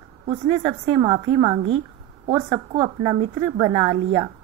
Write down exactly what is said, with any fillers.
उसने सबसे माफ़ी मांगी और सबको अपना मित्र बना लिया।